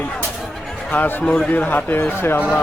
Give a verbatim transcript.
হাঁস মুরগির হাটে এসে আমরা